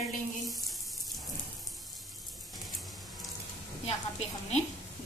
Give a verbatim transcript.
लेंगे। यहाँ पे हमने